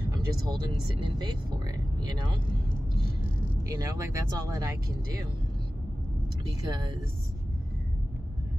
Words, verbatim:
I'm just holding and sitting in faith for it, you know? You know, like that's all that I can do. Because